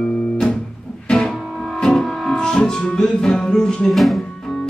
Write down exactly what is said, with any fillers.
W życiu bywa różnie,